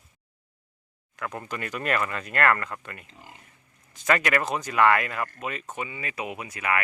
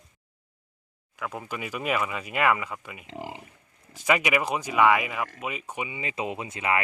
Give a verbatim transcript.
ครับผมตัวนี้ตัวเมียค่อนข้างสิงามนะครับตัวนี้สังเกตได้ว่าขนสีลายนะครับบริขนในโตขนสีลาย